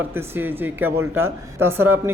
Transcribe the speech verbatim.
পারতেছি যে কেবলটা। তাছাড়া আপনি